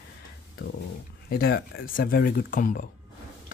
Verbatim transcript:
তো এটা it's a very good combo.